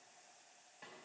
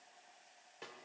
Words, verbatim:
(no speech)